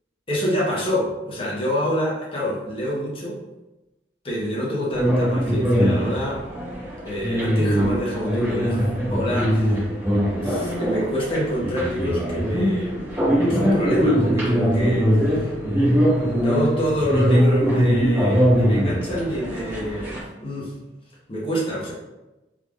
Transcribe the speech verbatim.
Eso ya pasó. O sea, yo ahora, claro, leo mucho, pero yo no tengo tanta paciencia. Ahora, eh, antes jamás dejaba un libro ahí. Ahora me cuesta encontrar libros que me... Es un problema, porque como que no todos los libros me, ni me enganchan ni me... mm, me cuesta, o sea.